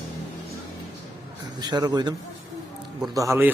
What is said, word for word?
Dışarı koydum. Burada halı